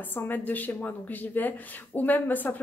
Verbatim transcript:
à cent mètres de chez moi, donc j'y vais, ou même simplement